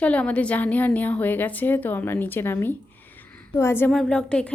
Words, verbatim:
চলো আমাদের জাহানিহার নেওয়া হয়ে গেছে, তো আমরা নিচে নামি। তো আজ আমার ব্লগটা এখানে